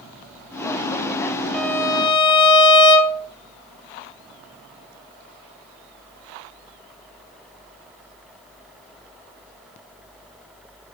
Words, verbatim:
(no speech)